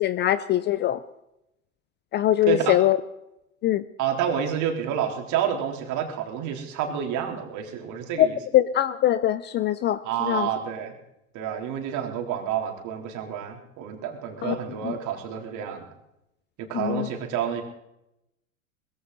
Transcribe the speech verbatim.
简答题这种，然后就是写论文。嗯。啊，但我意思就比如说老师教的东西和他考的东西是差不多一样的，我也是我是这个意思。对啊，对对是没错，是这样子。啊，对对啊，因为就像很多广告嘛，图文不相关，我们的本科很多考试都是这样的，就考的东西和教的东西。